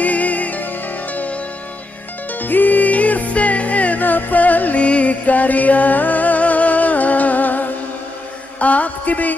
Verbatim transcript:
Irsena pali karya akti